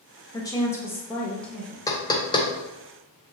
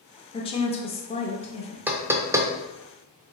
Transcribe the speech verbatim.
Her chance was slight, if